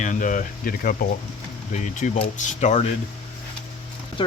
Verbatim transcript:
and uh, get a couple, the two bolts started.